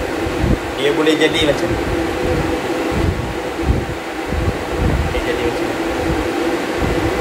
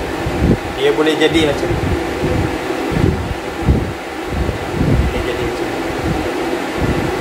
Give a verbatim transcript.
Dia boleh jadi macam ni. Dia jadi macam ni.